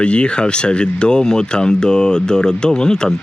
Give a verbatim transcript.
Їхався від дому там до, до роддому, ну там